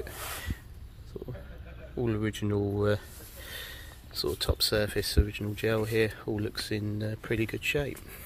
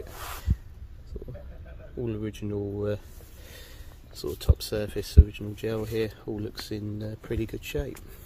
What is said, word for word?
sort of all original uh, sort of top surface, original gel here. All looks in uh, pretty good shape.